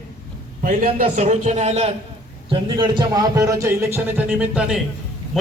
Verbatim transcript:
पहिल्यांदा सर्वोच्च न्यायालयात चंदीगडच्या महापौराच्या इलेक्शनच्या निमित्ताने